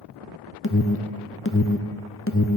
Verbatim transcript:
(no speech)